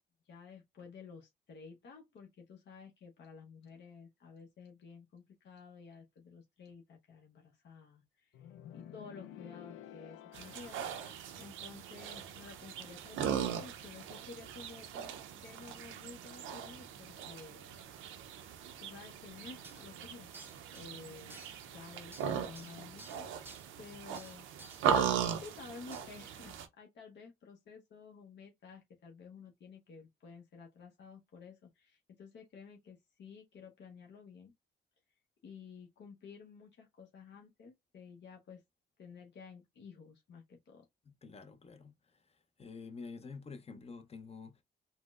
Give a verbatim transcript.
ya después de los treinta, porque tú sabes que para las mujeres a veces es bien complicado ya después de los treinta quedar embarazada y todos los cuidados que eso conlleva. Entonces, no la pensaría todo, pero eso sería como tener una vida feliz, porque tú sabes que no es lo que es, eh, claro, pero sí sabemos que hay tal vez procesos o metas que tal vez uno tiene que pueden ser atrasados por eso. Entonces, créeme que sí quiero planearlo bien y cumplir muchas cosas antes de ya pues tener ya en- hijos más que todo. Claro, claro. Eh, mira, yo también, por ejemplo, tengo